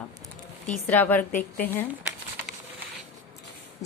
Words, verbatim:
तीसरा वर्क देखते हैं।